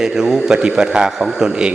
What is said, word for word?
รู้ปฏิปทาของตนเอง